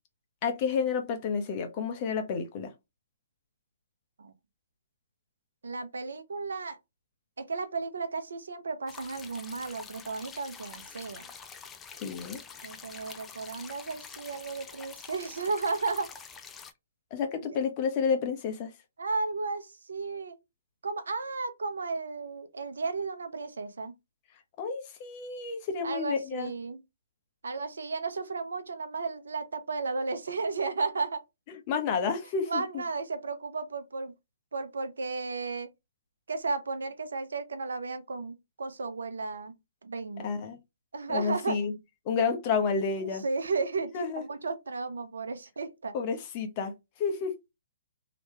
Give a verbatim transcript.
¿A qué género pertenecería? ¿Cómo sería la película? La película, es que la película casi siempre pasan algo malo, el protagonista al como sea. Sí. Entonces, recordando algo de algo de princesa. O sea que tu película sería de princesas. Algo así. Como, ah, como el, el diario de una princesa. ¡Ay, sí! Sería muy Algo bella. así. Algo así, ya no sufre mucho, nada más de la etapa de la adolescencia. Más nada. Más nada, y se preocupa por, por, por, porque, qué se va a poner, que se va a hacer, que no la vean con, con su abuela reina. Ah, bueno, sí, un gran trauma el de ella. Sí, tiene muchos traumas, pobrecita. Pobrecita.